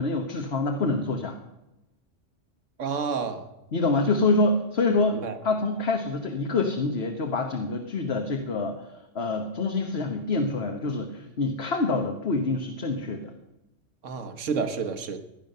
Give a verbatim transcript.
可能有痔疮，那不能坐下。啊，你懂吗？就所以说，所以说他从开始的这一个情节就把整个剧的这个呃中心思想给垫出来了，就是你看到的不一定是正确的。啊，是的，是的，是。